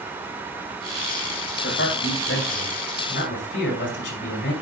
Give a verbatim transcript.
So start to eat gently, not with fear lest it should be revenge.